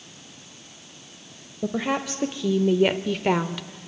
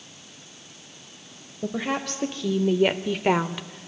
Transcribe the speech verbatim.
Or perhaps the key may yet be found